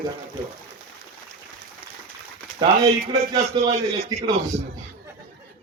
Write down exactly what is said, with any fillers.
टाळ्या इकडेच जास्त वाजले, तिकडे बसले.